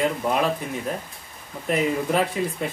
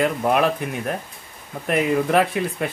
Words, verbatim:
ಭಾಳ ಥಿನ್ ಇದೆ. ಮತ್ತು ಈ ರುದ್ರಾಕ್ಷಿಲಿ ಸ್ಪೆಷಲ್